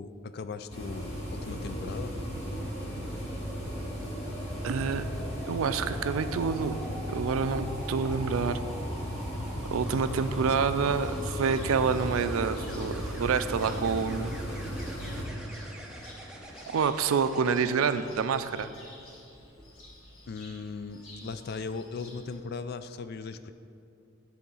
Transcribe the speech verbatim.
Acabaste a última temporada? Ah, eu acho que acabei tudo. Agora não me estou a lembrar. A última temporada foi aquela no meio da floresta lá com, com a pessoa com o nariz grande, da máscara. Hum, lá está, eu, a última temporada acho que só vi os dois